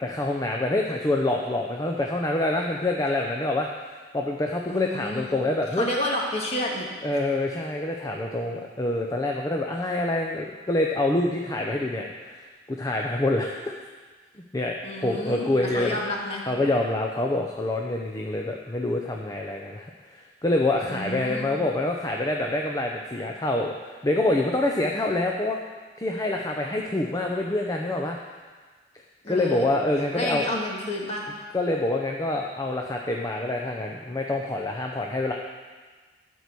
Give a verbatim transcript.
ไปเข้าห้องน้ำแบบเฮ้ยชวนหลอกหลอกไปเข้าไปเข้าน้ำด้วยกันนะเป็นเพื่อนกันอะไรแบบนั้นนี่บอกว่าพอไปเข้าปุ๊บก็เลยถามตรงๆแล้วแบบเขาเรียกว่าหลอกไปเชื่อเออใช่ก็เลยถามตรงๆเออตอนแรกมันก็แบบอะไรอะไรก็เลยเอารูปที่ถ่ายไปให้ดูเนี่ยกูถ่ายไปหมดเลยเนี่ยผมเออกูเองเลยเขาก็ยอมรับเขาบอกเขาร้อนเงินจริงเลยแบบไม่รู้จะทำไงอะไรกันก็เลยบอกว่าขายไปมาบอกไปว่าขายไปได้แบบได้กำไรแบบสี่เท่าเบย์ก็บอกอยู่ไม่ต้องได้เสียเท่าแล้วเพราะว่าที่ให้ราคาไปให้ถูกมากเพราะเป็นเพื่อนกันนี่บอกว่าก็เลยบอกว่าเอองั้นก็เอาเอาเงินคืนป่ะก็เลยบอกว่างั้นก็เอาราคาเต็มมาก็ได้ถ้างั้นไม่ต้องผ่อนละห้ามผ่อนให้เวลา